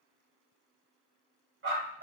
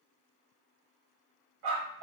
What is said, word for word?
(no speech)